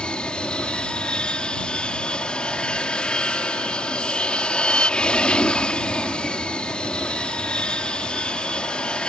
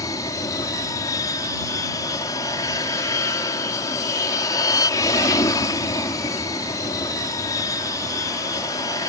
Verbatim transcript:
(no speech)